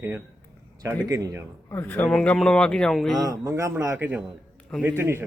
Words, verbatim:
ਫਿਰ ਛੱਡ ਕੇ ਨਹੀਂ ਜਾਣਾ। ਅੱਛਾ, ਮੰਗਾ ਬਣਵਾ ਕੇ ਜਾਉਂਗੇ? ਹਾਂ, ਮੰਗਾ ਬਣਾ ਕੇ ਜਾਵਾਂਗੇ, ਵਿੱਚ ਨਹੀਂ